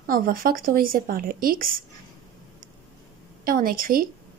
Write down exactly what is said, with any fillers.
On va factoriser par le x et on écrit